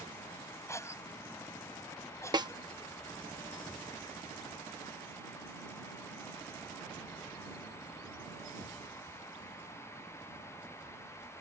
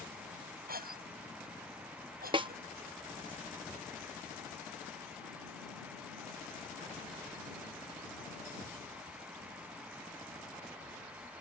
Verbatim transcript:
(no speech)